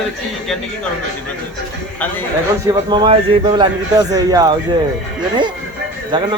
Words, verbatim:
এখন শিবত মামা যেভাবে লাইন দিতে আছে ইয়া ওই যে জানেন